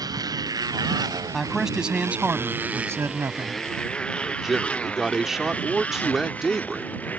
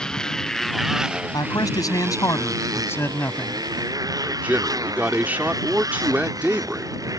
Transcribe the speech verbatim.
I pressed his hands harder, but said nothing. And generally got a shot or two at daybreak.